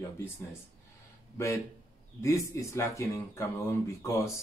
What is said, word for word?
your business. But this is lacking in Cameroon because